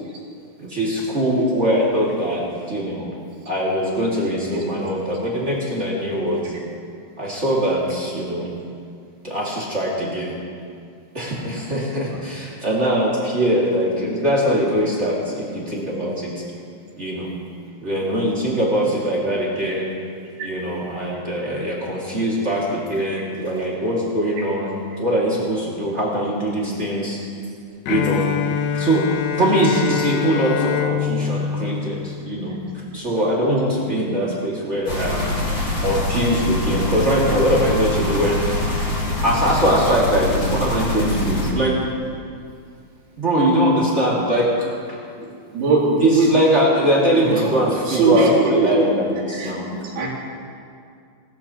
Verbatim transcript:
which is school where I thought that, you know, I was going to resume and all that. But the next thing I knew was I saw that, you know, the ASUU strike again. And now here, like, that's how the story starts if you think about it, you know. When, when you think about it like that again, you know, and uh, you're confused back again, you're like, what's going on? What are you supposed to do? How can you do these things? You know. So for me, it's, it's a whole lot of confusion created, you know. So I don't want to be in that space where I'm confused again. Because right now, what am I going to do when as as I strike like this, what am I going to do? Like, bro, you don't understand. Like, bro, it's like uh, they're telling me to go and figure out my life like this now.